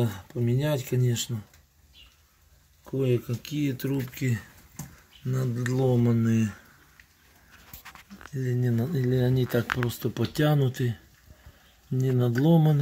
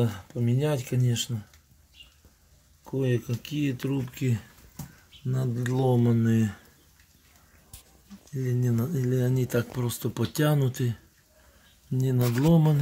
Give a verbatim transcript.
Поменять, конечно, кое-какие трубки надломанные, или, не, или они так просто потянуты, не надломаны.